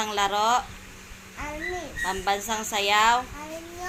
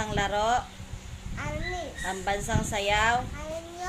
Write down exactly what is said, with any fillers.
Ang laro? Ang bansang sayaw?